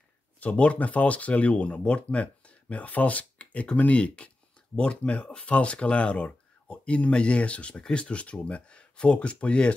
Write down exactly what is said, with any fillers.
Så bort med falsk religion, bort med, med falsk ekumenik, bort med falska läror och in med Jesus, med Kristus tro, med fokus på Jesus.